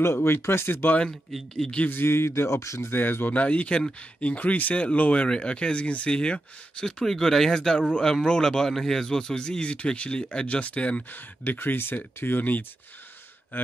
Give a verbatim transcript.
Look, when you press this button, it, it gives you the options there as well. Now you can increase it, lower it, okay, as you can see here. So it's pretty good. And it has that um, roller button here as well, so it's easy to actually adjust it and decrease it to your needs.